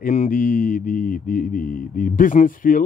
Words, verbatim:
in the, the, the, the, the business field.